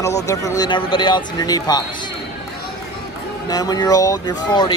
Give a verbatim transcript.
a little differently than everybody else and your knee pops. And then when you're old, you're forty.